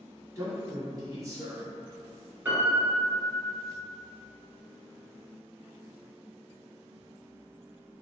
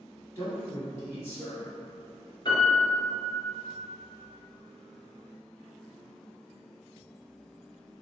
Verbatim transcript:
Doubtful indeed, sir.